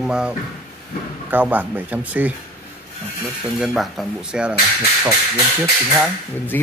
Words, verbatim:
uh, cao bản bảy trăm xi. Nước sơn nguyên bản, toàn bộ xe là nhập khẩu nguyên chiếc chính hãng, nguyên zin.